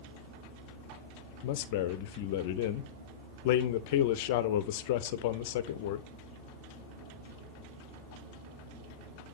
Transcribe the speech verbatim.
Must bear it if you let it in, laying the palest shadow of a stress upon the second word.